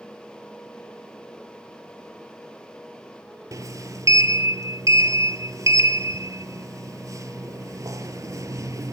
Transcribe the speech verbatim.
(no speech)